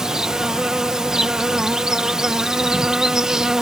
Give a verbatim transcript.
(no speech)